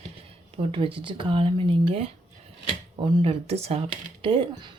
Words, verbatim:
போட்டு வச்சுட்டு காலமே நீங்கள் ஒன்று எடுத்து சாப்பிட்டு